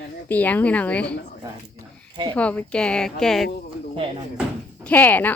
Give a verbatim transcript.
เตียงพี่น้องเอ้ยพอไปแก่แก่แค่เนาะ